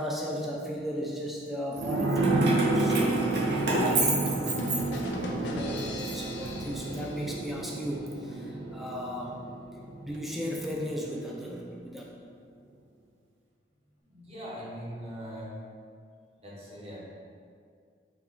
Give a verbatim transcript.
Self-start failure is just uh, part of it. So that makes me ask you: uh, do you share failures with other with other? Yeah, I mean, uh, let's say